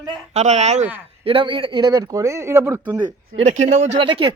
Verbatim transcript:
అలా కాదు ఇడ ఇడ పెట్టుకొని ఇడ పుడుకుతుంది ఇడ కింద కూర్చుంటే